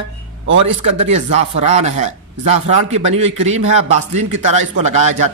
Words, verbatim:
और इसके अंदर ये ज़ाफ़रान है, ज़ाफ़रान की बनी हुई क्रीम है, बासलीन की तरह इसको लगाया जाता है।